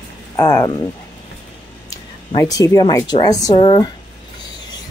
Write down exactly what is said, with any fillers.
um, my T V on my dresser.